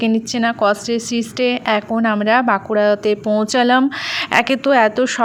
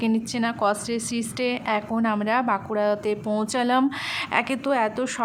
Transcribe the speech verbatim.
আটকে নিচ্ছে না কষ্টের সৃষ্টে। এখন আমরা বাঁকুড়াতে পৌঁছালাম। একে তো এত